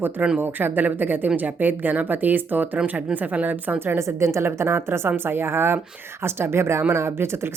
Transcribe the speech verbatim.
పుత్రున్ మోక్షార్థలభిత గతిం జపేత్ గణపతి స్తోత్రం షడ్వింశ ఫలలభి సంవత్సరాన్ని సిద్ధించలభితనాత్ర సంశయ అష్టాభ్య బ్రాహ్మణాభ్య చతుర్క